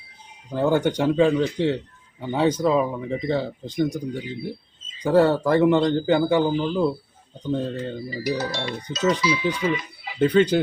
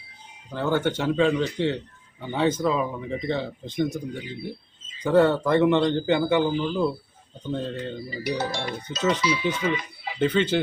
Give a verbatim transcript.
ఎవరైతే చనిపోయిన వ్యక్తి నాగేశ్వరరావు వాళ్ళని గట్టిగా ప్రశ్నించడం జరిగింది. సరే తాగి ఉన్నారని చెప్పి వెనకాల ఉన్నోళ్ళు అతని సిచ్యువేషన్ పీస్ఫుల్ డిఫీట్ చేసి